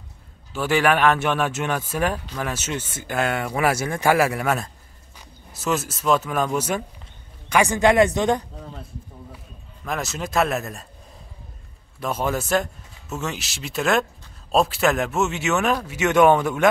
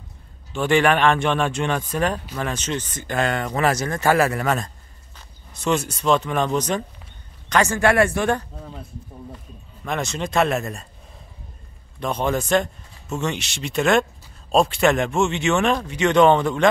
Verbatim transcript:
Dodanglarni Andijondan jo'natsizlar, mana shu g'unajilni tanladilar mana. So'z isboti bilan bo'lsin. Qaysini tanladingiz doda? Mana shuni tanladilar. Xudo xolasa bugun ishni bitirib olib ketadilar. Bu videoni video davomida ular